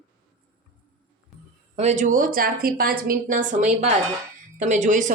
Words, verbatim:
હવે જુઓ ચારથી પાંચ મિનિટના સમય બાદ તમે જોઈ શકો